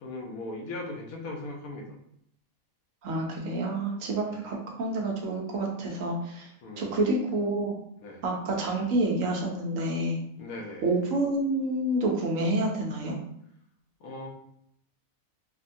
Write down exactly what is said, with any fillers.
저는 뭐 이데아도 괜찮다고 생각합니다. 아, 그래요? 집 앞에 가까운 데가 좋을 것 같아서. 저 음, 그리고 네. 아까 장비 얘기하셨는데 네네. 오븐도 구매해야 되나요? 어,